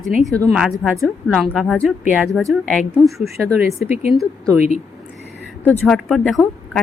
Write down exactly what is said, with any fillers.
নেই, শুধু মাছ ভাজো, লঙ্কা ভাজো, পেঁয়াজ ভাজো, একদম সুস্বাদু রেসিপি কিন্তু তৈরি। তো ঝটপট দেখো